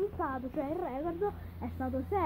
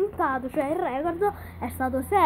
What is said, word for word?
risultato, cioè il record è stato sei.